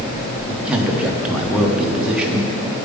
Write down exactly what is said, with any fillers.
I can't object to my worldly position.